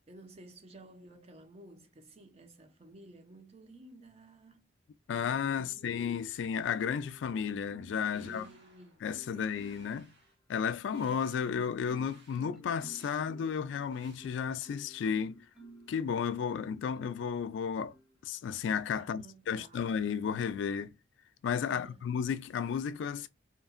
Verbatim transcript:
Eu não sei se tu já ouviu aquela música, assim, essa família é muito linda. Ah, sim, sim, a grande família, já, já, essa Isso. daí, né? Ela é famosa, eu, eu, eu no, no passado eu realmente já assisti. Que bom, eu vou, então eu vou, vou assim, acatar a Aham. sugestão aí, vou rever. Mas a, a música, a música